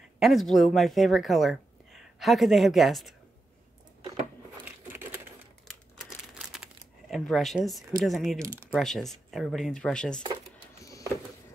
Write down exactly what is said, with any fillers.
And it's blue, my favorite color. How could they have guessed? And brushes. Who doesn't need brushes? Everybody needs brushes.